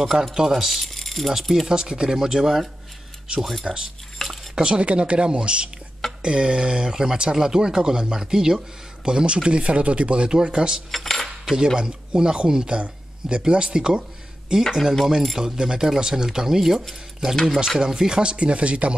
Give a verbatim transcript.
colocar todas las piezas que queremos llevar sujetas. En caso de que no queramos eh, remachar la tuerca con el martillo, podemos utilizar otro tipo de tuercas que llevan una junta de plástico y en el momento de meterlas en el tornillo, las mismas quedan fijas y necesitamos